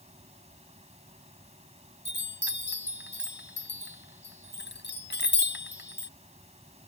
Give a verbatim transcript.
(no speech)